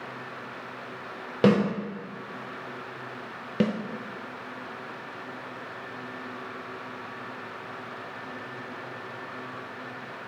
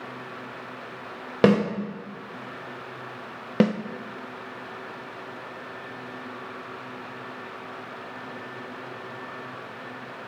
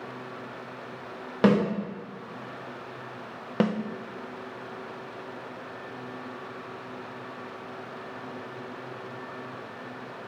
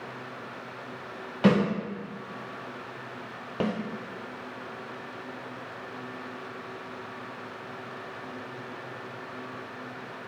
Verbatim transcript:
(no speech)